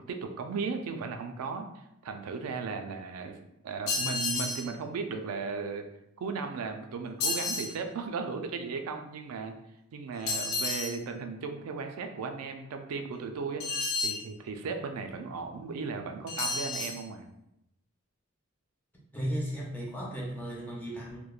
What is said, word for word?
tiếp tục cống hiến chứ không phải là không có. Thành thử ra là là à, mình mình thì mình không biết được là cuối năm là tụi mình cố gắng thì sếp có có hưởng được cái gì hay không, nhưng mà nhưng mà về tình hình chung theo quan sát của anh em trong team của tụi tôi á, thì, thì thì sếp bên này vẫn ổn, ý là vẫn có tâm với anh em không à. Tuy nhiên sếp này quá tuyệt vời thì còn gì bằng.